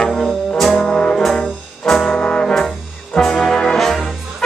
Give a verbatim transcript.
(no speech)